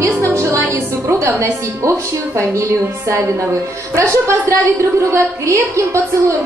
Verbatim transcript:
совместном желании супругов носить общую фамилию Савиновы. Прошу поздравить друг друга крепким поцелуем.